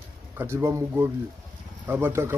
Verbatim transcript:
kati bamugobye abataka